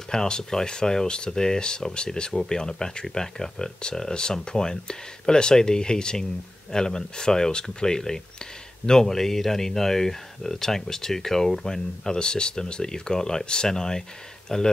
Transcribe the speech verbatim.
the power supply fails to this, obviously this will be on a battery backup at, uh, at some point, but let's say the heating element fails completely. Normally you'd only know that the tank was too cold when other systems that you've got like Senai alert